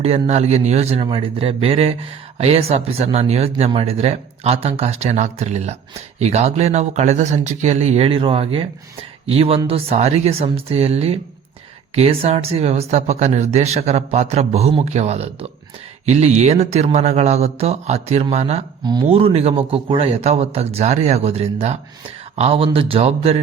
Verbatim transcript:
ಅಲ್ಲಿಗೆ ನಿಯೋಜನೆ ಮಾಡಿದ್ರೆ, ಬೇರೆ ಐ ಎ ಎಸ್ ಆಫೀಸರ್ನ ನಿಯೋಜನೆ ಮಾಡಿದ್ರೆ ಆತಂಕ ಅಷ್ಟೇನಾಗ್ತಿರ್ಲಿಲ್ಲ. ಈಗಾಗಲೇ ನಾವು ಕಳೆದ ಸಂಚಿಕೆಯಲ್ಲಿ ಹೇಳಿರೋ ಹಾಗೆ ಈ ಒಂದು ಸಾರಿಗೆ ಸಂಸ್ಥೆಯಲ್ಲಿ K S R T C ವ್ಯವಸ್ಥಾಪಕ ನಿರ್ದೇಶಕರ ಪಾತ್ರ ಬಹುಮುಖ್ಯವಾದದ್ದು. ಇಲ್ಲಿ ಏನು ತೀರ್ಮಾನಗಳಾಗುತ್ತೋ ಆ ತೀರ್ಮಾನ ಮೂರು ನಿಗಮಕ್ಕೂ ಕೂಡ ಯಥಾವತ್ತಾಗಿ ಜಾರಿಯಾಗೋದ್ರಿಂದ ಆ ಒಂದು ಜವಾಬ್ದಾರಿ